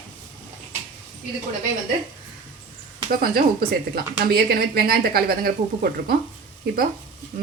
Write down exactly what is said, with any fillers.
இது கூடவே வந்து இப்போ கொஞ்சம் உப்பு சேர்த்துக்கலாம். நம்ம ஏற்கனவே வெங்காயம் தக்காளி வதங்குறப்ப உப்பு போட்டிருக்கோம். இப்போ